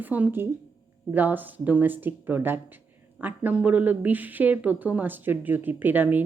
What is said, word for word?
Form কি? Gross domestic product. আট নম্বর হলো বিশ্বের প্রথম আশ্চর্য কি? পিরামিড।